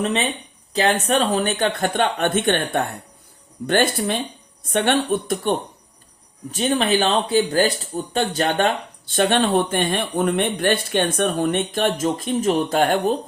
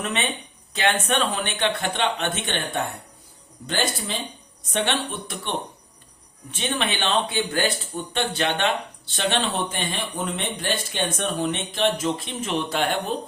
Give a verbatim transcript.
उनमें कैंसर होने का खतरा अधिक रहता है। ब्रेस्ट में सघन ऊतकों, जिन महिलाओं के ब्रेस्ट ऊतक ज्यादा सघन होते हैं उनमें ब्रेस्ट कैंसर होने का जोखिम जो होता है वो